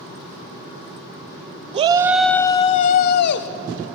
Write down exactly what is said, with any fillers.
Woo!